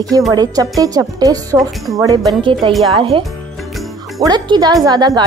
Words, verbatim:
देखिए वड़े चपटे चपटे सॉफ्ट वड़े बनके तैयार है। उड़द की दाल ज़्यादा